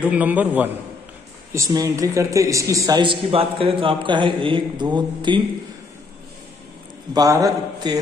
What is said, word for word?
Room number one, इसमें entry करते। इसकी साइज की बात करें तो आपका है एक दो तीन बारह तेरह